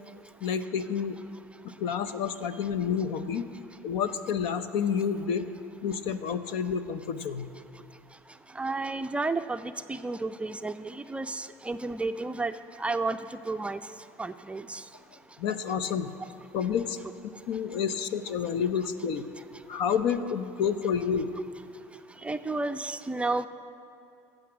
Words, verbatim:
Like taking a class or starting a new hobby, what's the last thing you did to step outside your comfort zone? I joined a public speaking group recently. It was intimidating, but I wanted to prove my s- confidence. That's awesome. Public speaking is such a valuable skill. How did it go for you? It was no